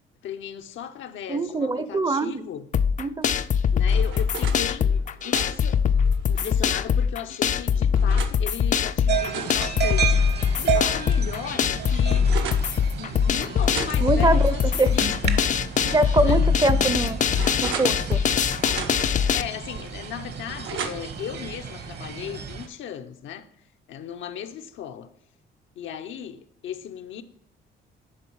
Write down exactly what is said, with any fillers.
Aprendendo só através de um aplicativo, então... né, eu, eu fiquei bem impressionada porque eu achei que, de fato, ele já tinha bastante. Você fala melhor que muito mais... Muito adulto, você já ficou muito tempo no, no curso. É, assim, na verdade, eu mesma trabalhei vinte anos, né, numa mesma escola. E aí, esse menino